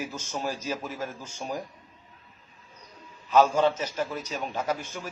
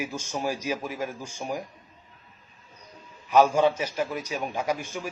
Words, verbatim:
এই দুঃসময়ে জিয়া পরিবারের দুঃসময়ে হাল ধরার চেষ্টা করেছি এবং ঢাকা বিশ্ববিদ্যালয়